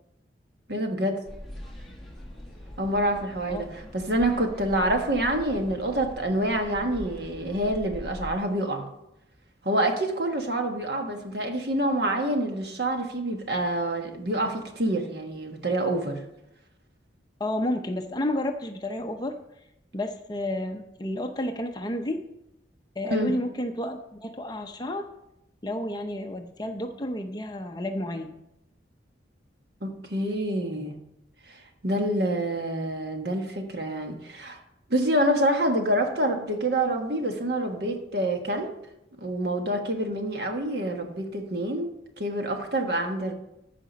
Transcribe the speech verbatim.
ايه ده بجد؟ اول مره اعرف الحوار ده، بس انا كنت اللي اعرفه يعني ان القطط انواع يعني، هي اللي بيبقى شعرها بيقع. هو اكيد كله شعره بيقع، بس متهيألي في نوع معين اللي الشعر فيه بيبقى بيقع فيه كتير يعني بطريقه اوفر. اه ممكن، بس انا ما جربتش بطريقه اوفر. بس آه، القطه اللي كانت عندي آه، قالوا لي امم. ممكن توقف ان هي توقع الشعر لو يعني وديتيها للدكتور ويديها علاج معين. اوكي. ده ال ده الفكره يعني. بصي انا بصراحه ده جربت قبل كده اربي، بس انا ربيت آه، كلب، وموضوع كبر مني قوي، ربيت اتنين كبر اكتر بقى عندي